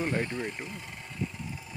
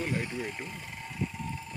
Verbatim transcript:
light weight